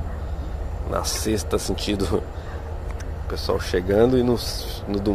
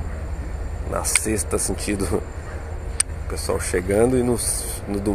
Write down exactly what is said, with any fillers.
Na sexta, sentido pessoal chegando, e no, no domingo